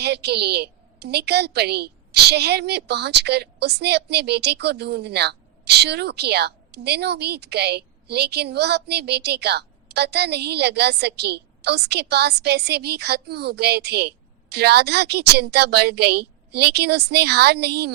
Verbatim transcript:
शहर के लिए निकल पड़ी। शहर में पहुंचकर उसने अपने बेटे को ढूंढना शुरू किया। दिनों बीत गए लेकिन वह अपने बेटे का पता नहीं लगा सकी। उसके पास पैसे भी खत्म हो गए थे। राधा की चिंता बढ़ गई लेकिन उसने हार नहीं